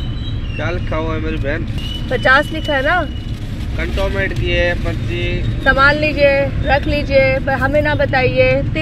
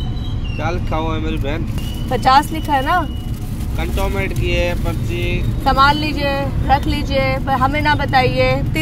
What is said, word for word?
क्या लिखा हुआ है मेरी बहन? पचास लिखा है ना। कंटोमेट की है पर्ची, संभाल लीजिए, रख लीजिए, पर हमें ना बताइए।